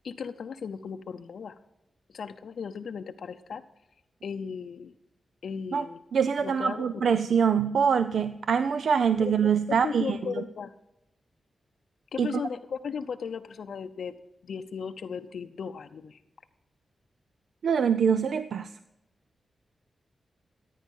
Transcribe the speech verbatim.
y que lo están haciendo como por moda. O sea, lo están haciendo simplemente para estar en, No, en yo siento que más mostrando por como que, presión, porque hay mucha gente que lo ¿qué está presión puede viendo estar? ¿Qué y presión, como, de- qué presión puede tener una persona de, de dieciocho, veintidós años, por ejemplo? no, de veintidós se le pasa.